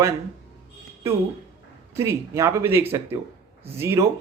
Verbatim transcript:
one two three, यहाँ पे भी देख सकते हो जीरो